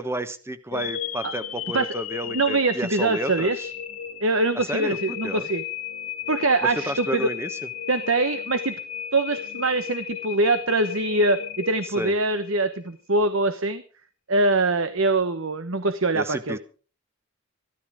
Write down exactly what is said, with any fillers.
do Ice-T que vai para, ah, para o planeta dele. Não vi esse episódio, sabias? Eu, eu não consigo ver esse, não consigo. Porque mas acho estúpido. No início? Tentei, mas tipo, todas as personagens serem tipo letras e, e terem poderes, e, tipo de fogo ou assim, uh, eu não consegui olhar esse para aquilo.